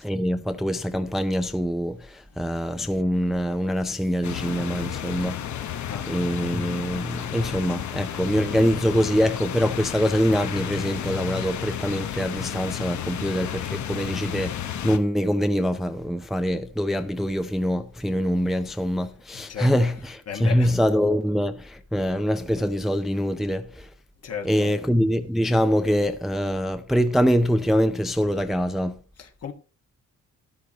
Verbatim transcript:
e ho fatto questa campagna su, eh, su un- una rassegna di cinema, insomma. Ah, E, e insomma, ecco, mi organizzo così, ecco, però questa cosa di Narni, per esempio, ho lavorato prettamente a distanza dal computer perché, come dici te, non mi conveniva fa- fare dove abito io fino, fino in Umbria, insomma. certo. Eh beh, Sarebbe stato un- eh, una spesa di soldi inutile. certo. E quindi di- diciamo che eh, prettamente ultimamente solo da casa. Com-